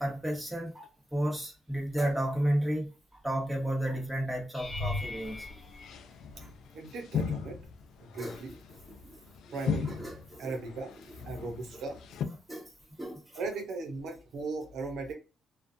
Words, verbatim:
Perpetual Force did the documentary talk about the different types of coffee beans. It did touch on it briefly. Primary, Arabica, and Robusta. Arabica is much more aromatic,